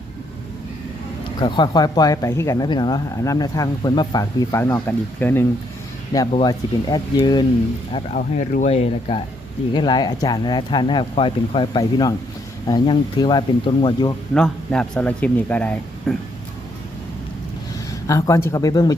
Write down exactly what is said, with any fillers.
ค่อยๆปล่อยไปที่กันนะพี่น้องเนาะนำแนวทางเพิ่นมาฝากพี่ฝากน้องกันอีกเทื่อนึงเนี่ยบ่ว่าสิเป็นแอดยืนแอดเอาให้รวยแล้วก็อีกหลายอาจารย์หลายท่านนะครับคอยเป็นคอยไปพี่น้องยังถือว่าเป็นต้นงวดอยู่เนาะนะครับสำหรับคลิปนี้ก็ได้อ่ะก่อนที่เขาไปเบิ่ง